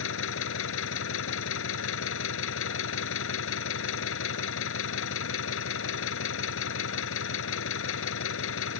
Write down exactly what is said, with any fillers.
(no speech)